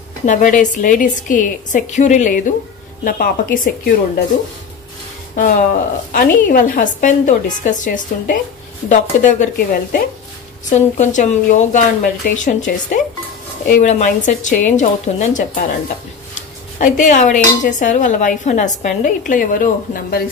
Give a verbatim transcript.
నవడేస్ లేడీస్కి సెక్యూరీ లేదు, నా పాపకి సెక్యూర్ ఉండదు అని వాళ్ళ హస్బెండ్తో డిస్కస్ చేస్తుంటే డాక్టర్ దగ్గరికి వెళ్తే సో కొంచెం యోగా అండ్ మెడిటేషన్ చేస్తే ఈవిడ మైండ్ సెట్ చేంజ్ అవుతుందని చెప్పారంట. అయితే ఆవిడ ఏం చేశారు, వాళ్ళ వైఫ్ అండ్ హస్బెండ్ ఇట్లా ఎవరో నంబర్